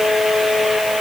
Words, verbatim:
(no speech)